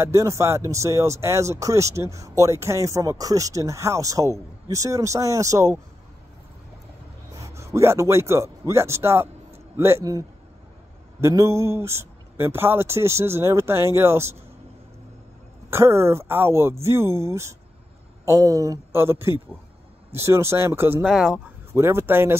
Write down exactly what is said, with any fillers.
identified themselves as a Christian or they came from a Christian household. You see what I'm saying? So we got to wake up. We got to stop letting the news and politicians and everything else curve our views on other people. You see what I'm saying? Because now with everything that's